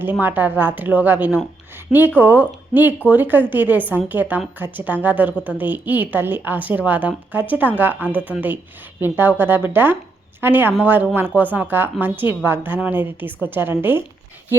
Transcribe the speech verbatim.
తల్లి మాట రాత్రిలోగా విను. నీకు నీ కోరికకు తీరే సంకేతం ఖచ్చితంగా దొరుకుతుంది. ఈ తల్లి ఆశీర్వాదం ఖచ్చితంగా అందుతుంది. వింటావు కదా బిడ్డ అని అమ్మవారు మన కోసం ఒక మంచి వాగ్దానం అనేది తీసుకొచ్చారండి.